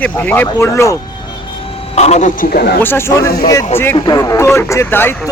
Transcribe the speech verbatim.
ভেঙে পড়লো, আমাদের ঠিকানা প্রশাসন থেকে যে গুরুত্ব যে দায়িত্ব